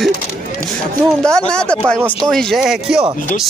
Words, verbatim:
Não dá nada, pai. Umas Tom e Jerry aqui, ó.